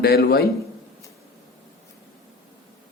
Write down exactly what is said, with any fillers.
del y